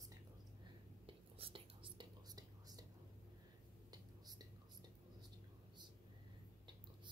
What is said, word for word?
tingles, tingles, tingles, tingles, tingles, tingles, tingles, tingles, tingles, tingles,